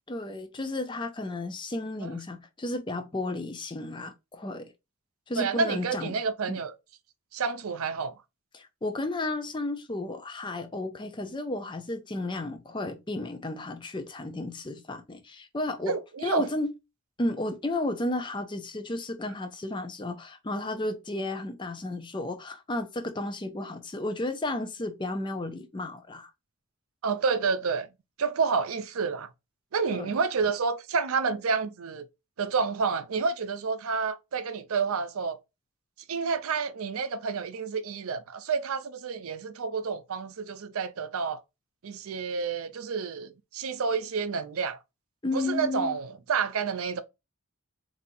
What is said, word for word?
对，就是他可能心灵上就是比较玻璃心啦，会就是对啊，不那你跟你能讲。那个朋友相处还好吗？我跟他相处还 OK，可是我还是尽量会避免跟他去餐厅吃饭呢、因为那我你有因为我真的嗯，我因为我真的好几次就是跟他吃饭的时候，然后他就接很大声说啊这个东西不好吃，我觉得这样是比较没有礼貌啦。哦，对对对，就不好意思啦。那你你对，会觉得说，像他们这样子的状况啊，你会觉得说他在跟你对话的时候，因为他你那个朋友一定是 E 人嘛，所以他是不是也是透过这种方式，就是在得到一些，就是吸收一些能量，不是那嗯。种榨干的那一种。